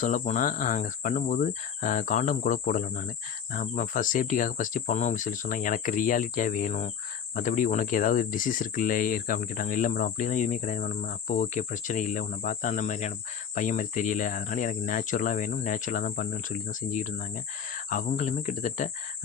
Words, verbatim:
சொல்லப்போனால் அங்கே பண்ணும்போது காண்டம் கூட போடலை நான் நான் ஃபஸ்ட் சேஃப்டிக்காக ஃபஸ்ட்டு பண்ணோம் அப்படின்னு சொல்லி சொன்னேன். எனக்கு ரியாலிட்டியாக வேணும், மற்றபடி உனக்கு ஏதாவது டிசீஸ் இருக்குல்ல இருக்கா அப்படின்னு கேட்டாங்க. இல்லை மேடம் அப்படிலாம் எதுவுமே கிடையாது மேடம். அப்போ ஓகே பிரச்சனை இல்லை, உன்னை பார்த்தா அந்த மாதிரியான பையன் மாதிரி தெரியல, அதனால் எனக்கு நேச்சுரலாக வேணும், நேச்சுரலாக தான் பண்ணுன்னு சொல்லி தான் செஞ்சுக்கிட்டு இருந்தாங்க. அவங்களுமே கிட்டத்தட்ட